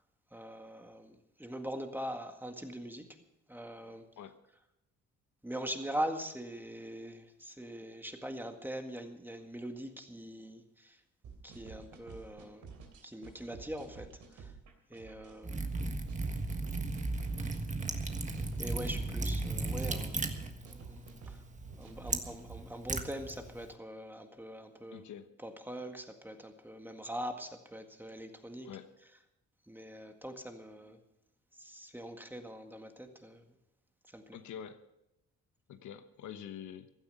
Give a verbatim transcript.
Euh, je me borne pas à un type de musique. Euh, Ouais. mais en général, c'est, c'est, je sais pas, il y a un thème, il y a une, il y a une mélodie qui, qui est un peu, euh, qui, m- qui m'attire en fait. Et, euh, et ouais, je suis plus, euh, ouais, un, un- un- un- un bon thème, ça peut être euh, un peu, un peu Ok. pop rock, ça peut être un peu même rap, ça peut être euh, électronique. Ouais. Mais euh, tant que ça me, c'est ancré dans, dans ma tête, euh, ça me plaît. Ok, ouais. Ok. Ouais, j'ai